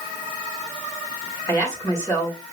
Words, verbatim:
I ask myself,